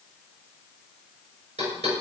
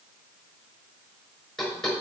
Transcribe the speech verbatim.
(no speech)